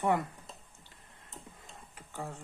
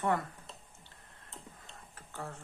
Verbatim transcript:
Вон, така